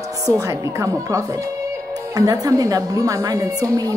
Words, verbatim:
Saul had become a prophet. And that's something that blew my mind, and so many